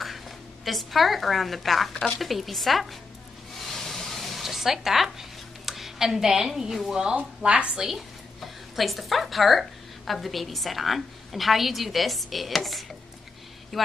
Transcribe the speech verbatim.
tuck this part around the back of the baby set, just like that. And then you will, lastly, place the front part of the baby set on. And how you do this is